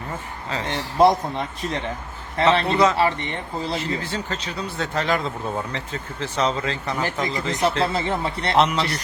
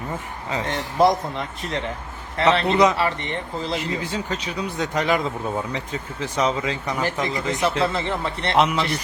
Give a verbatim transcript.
Evet. E, balkona, kilere, herhangi Bak burada, bir ardiyeye koyulabiliyor. Şimdi bizim kaçırdığımız detaylar da burada var. Metreküp hesabı, renk anahtarları, metreküp hesaplarına işte, göre makine